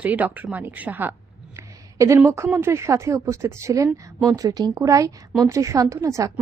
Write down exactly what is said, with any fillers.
স্ত্রী ডক্টর মানিক সাহা। এদিন মুখ্যমন্ত্রীর সাথে উপস্থিত ছিলেন মন্ত্রী টিঙ্কু রায়, মন্ত্রী শান্তনা চাকমা,